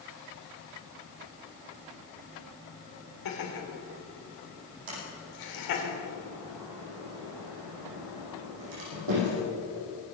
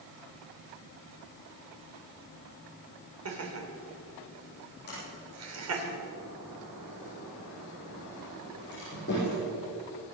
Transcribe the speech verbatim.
(no speech)